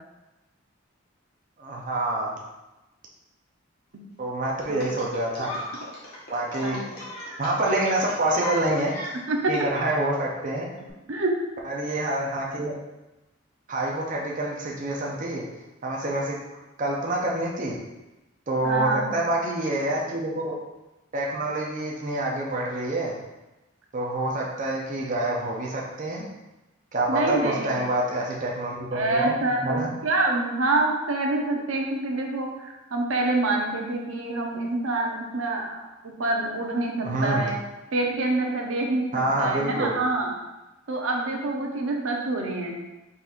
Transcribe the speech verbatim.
हाँ, तो मैं तो यही सोच रहा था, बाकी वहाँ पर लेकिन ऐसा पॉसिबल नहीं है कि लड़ाई हो सकते हैं। पर ये हाँ हाँ कि हाइपोथेटिकल सिचुएशन थी, हमें से वैसे कल्पना करनी थी। तो हो सकता है, बाकी ये है कि देखो टेक्नोलॉजी इतनी आगे बढ़ रही है, तो हो सकता है कि गायब हो भी सकते हैं। क्या नहीं पता कुछ नहीं, टाइम बाद ऐसी टेक्नोलॉजी बन जाए, ऐसा है ना। क्या, हाँ कह भी सकते हैं, क्योंकि देखो हम पहले मानते थे कि हम इंसान उसमें ऊपर उड़ नहीं सकता हम्म। है, पेट के अंदर का देख नहीं सकता हाँ है है ना, बिल्कुल। हाँ। तो अब देखो वो चीजें सच हो रही हैं।